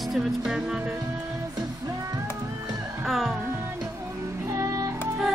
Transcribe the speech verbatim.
Too much bad minded. Um